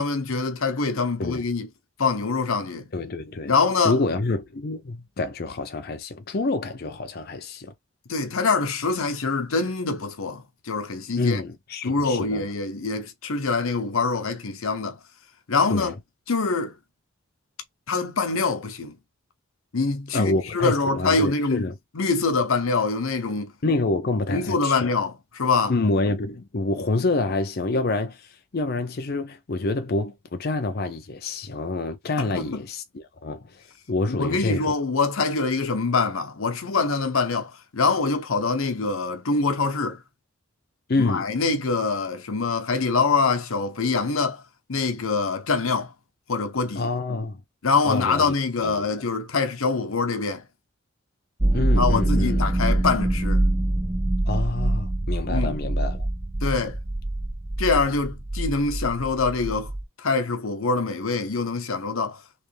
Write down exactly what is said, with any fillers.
他们觉得太贵，他们不会对。给你放牛肉上去。对对对，然后呢，如果要是猪肉感觉好像还行，猪肉感觉好像还行。对，他这儿的食材其实真的不错，就是很新鲜，嗯，是猪肉是的，也也也吃起来那个五花肉还挺香的。然后呢，对。就是它的拌料不行，你啊，去我不吃的时候，太喜欢，它有对，那种是的，绿色的拌料，有那种那个我更不太红色的拌爱吃。料，是吧？嗯，我也不，我红色的还行，要不然，要不然其实我觉得不不蘸的话也行，蘸了也行，我属我于这种。跟你说，我采取了一个什么办法？我吃不惯它的拌料，然后我就跑到那个中国超市嗯，买那个什么海底捞啊、小肥羊的那个蘸料或者锅底，哦，然后我哦，拿到那我明白个就是泰式小火锅这边，嗯啊，我自己打嗯嗯，开拌着吃。哦，明白了嗯，明白了。对，这样就既能享受到这个泰式火锅的美味，又能享受到